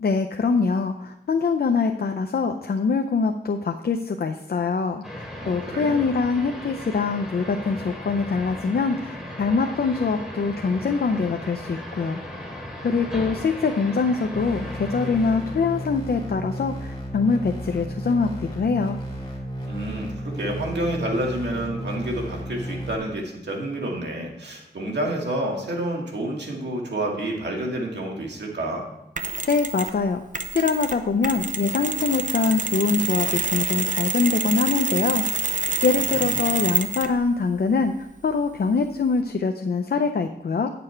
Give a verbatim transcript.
네, 그럼요. 환경 변화에 따라서 작물 궁합도 바뀔 수가 있어요. 또 토양이랑 햇빛이랑 물 같은 조건이 달라지면 닮았던 조합도 경쟁 관계가 될 수 있고요. 그리고 실제 공장에서도 계절이나 토양 상태에 따라서 작물 배치를 조정하기도 해요. 음, 그렇게 환경이 달라지면 관계도 바뀔 수 있다는 게 진짜 흥미롭네. 농장에서 새로운 좋은 친구 조합이 발견되는 경우도 있을까? 네, 맞아요. 실험하다 보면 예상치 못한 좋은 조합이 종종 발견되곤 하는데요. 예를 들어서 양파랑 당근은 서로 병해충을 줄여주는 사례가 있고요.